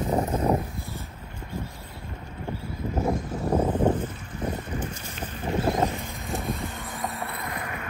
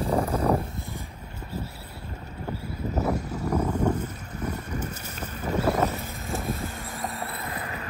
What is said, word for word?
(no speech)